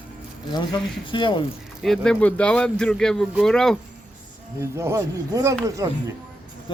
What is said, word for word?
Ja bym się przyjęło już. Jednemu dałem, drugiemu górał. Nie działaj, nie góra wychodzi.